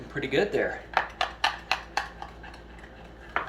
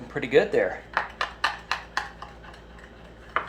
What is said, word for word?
Pretty good there.